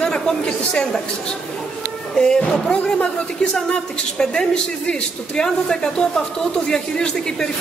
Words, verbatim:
Ακόμη και της ένταξης. Ε, το πρόγραμμα αγροτικής ανάπτυξης πέντε κόμμα πέντε δισεκατομμύρια, το τριάντα τοις εκατό από αυτό το διαχειρίζεται και η περιφέρεια.